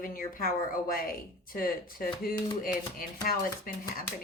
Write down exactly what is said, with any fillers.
giving your power away to, to who and, and how it's been happening.